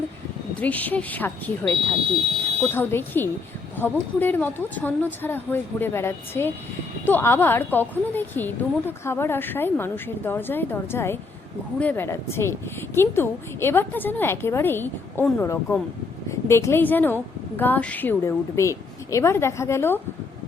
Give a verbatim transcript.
দৃশ্যের সাক্ষী হয়ে থাকি। কোথাও দেখি ভবঘুরের মতো ছন্নছাড়া হয়ে ঘুরে বেড়াচ্ছে, তো আবার কখনো দেখি দুমুঠো খাবার আশায় মানুষের দরজায় দরজায় ঘুরে বেড়াচ্ছে। কিন্তু এবারটা যেন একেবারেই অন্যরকম, দেখলেই যেন গা শিউড়ে উঠবে। এবার দেখা গেল